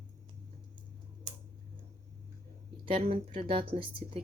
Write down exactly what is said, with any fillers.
І термін придатності такий.